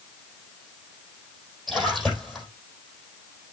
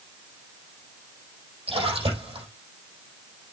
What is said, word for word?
(no speech)